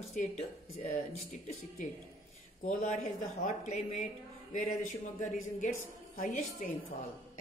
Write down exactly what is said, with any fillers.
state uh, district situated. Kolar has the hot climate, whereas the Shimoga region gets highest rainfall.